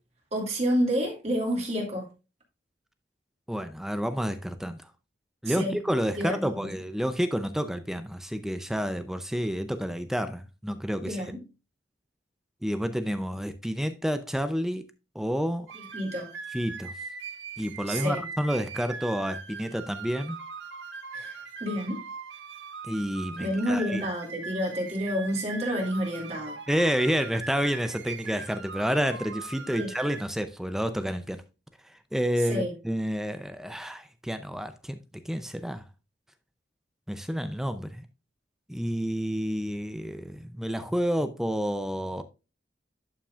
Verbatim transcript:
Opción D, León Gieco. Bueno, a ver, vamos descartando. León Sí, Gieco lo descarto bien, porque León Gieco no toca el piano, así que ya de por sí él toca la guitarra, no creo que sea él. bien. Y después tenemos Spinetta, Charlie o Y Fito. Fito. Y por la misma Sí, razón lo descarto a Spinetta también. bien. Y me Venís queda. y- orientado, te tiro, te tiro un centro, venís orientado. Eh, bien, está bien esa técnica de descarte, pero ahora entre Fito y Sí, Charlie no sé, porque los dos tocan el piano. Eh, sí. eh, ay, piano bar, ¿quién- ¿de quién será? Me suena el nombre. Y me la juego por,